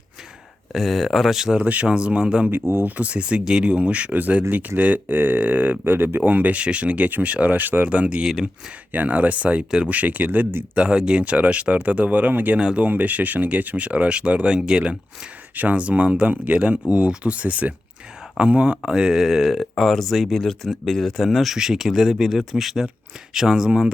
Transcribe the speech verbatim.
E, araçlarda şanzımandan bir uğultu sesi geliyormuş. Özellikle e, böyle bir on beş yaşını geçmiş araçlardan diyelim. Yani araç sahipleri bu şekilde. Daha genç araçlarda da var ama genelde on beş yaşını geçmiş araçlardan gelen, şanzımandan gelen uğultu sesi. Ama e, arızayı belirten, belirtenler şu şekilde de belirtmişler. Şanzımanda